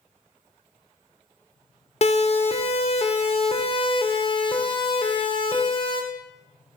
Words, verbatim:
(no speech)